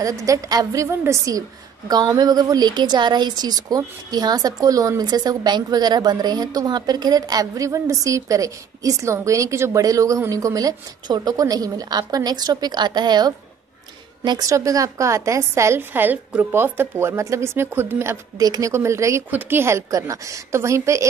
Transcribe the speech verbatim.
That everyone receive. गांव में अगर वो लेके जा रहा है इस चीज़ को कि हाँ सबको लोन मिल सकता है, सबको बैंक वगैरह बन रहे हैं, तो वहाँ पर कह दैट एवरीवन रिसीव करे इस लोन को, यानी कि जो बड़े लोग हैं उन्हीं को मिले, छोटों को नहीं मिले। आपका नेक्स्ट टॉपिक आता है अब नेक्स्ट टॉपिक आपका आता है self help group of the poor. मतलब इसमें खुद में अब देखने को मिल रहा है कि खुद की हेल्प करना। तो वहीं पे